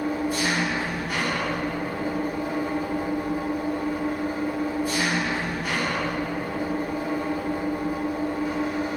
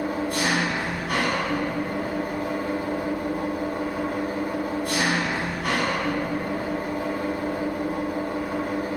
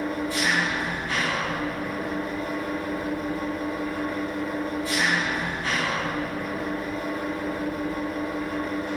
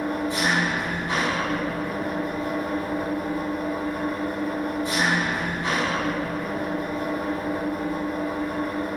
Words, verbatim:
(no speech)